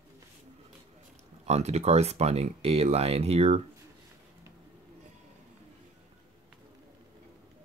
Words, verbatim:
onto the corresponding A line here.